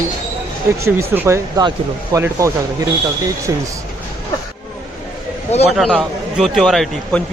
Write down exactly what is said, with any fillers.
एकशे वीस रुपये दहा किलो. क्वालिटी पाहू शकता. हिरवी टाकली एकशे वीस. बटाटा ज्योती व्हरायटी पंचवीस